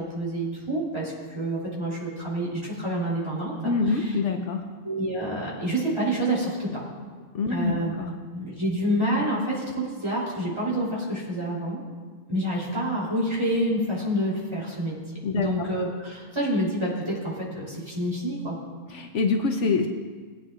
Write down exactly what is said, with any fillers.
imposer et tout, parce qu'en fait, moi, je travaille j'ai toujours travaillé en indépendante Mmh mh. D'accord. et heu et je sais pas, les choses, elles sortent pas. Mmh, Heu, d'accord. j'ai du mal, en fait, c'est trop bizarre parce que j'ai pas envie de refaire ce que je faisais avant, mais j'arrive pas à recréer une façon de faire ce métier. Donc D'accord. heu, ça, je me dis: «Bah, peut-être qu'en fait, heu, c'est fini, fini, quoi». Et du coup, c'est